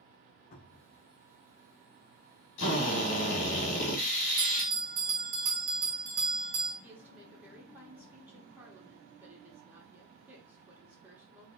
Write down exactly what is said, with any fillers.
He is to make a very fine speech in Parliament, but it is not yet fixed what his first moment